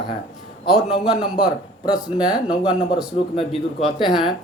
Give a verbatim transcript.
है। और नौवां नंबर प्रश्न में नौवां नंबर श्लोक में विदुर कहते हैं